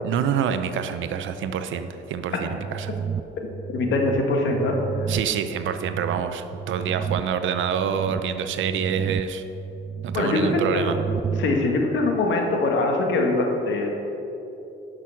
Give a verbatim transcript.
No, no, no, en mi casa, en mi casa, cien por ciento, cien por ciento en mi casa. Ermitaño cien por ciento, ¿no? Sí, sí, cien por ciento, pero vamos, todo el día jugando al ordenador, viendo series, no Bueno, tengo yo ningún creo problema. que, sí, sí, yo creo que en un momento, bueno, a no ser que vivas